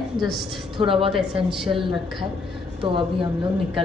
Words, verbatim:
just थोड़ा बहुत essential रखा है, तो अभी हम लोग निकल